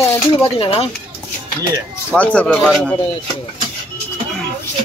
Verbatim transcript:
இது பாத்தீங்கன்னா வாட்ஸ்அப்ல பாருங்க.